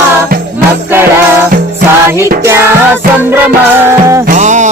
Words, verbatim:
ಮಕ್ಕಳ ಸಾಹಿತ್ಯ ಸಂಭ್ರಮ.